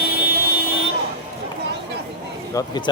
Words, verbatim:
Got